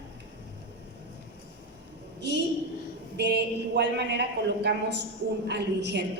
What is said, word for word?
Y de igual manera colocamos un haloinjerto.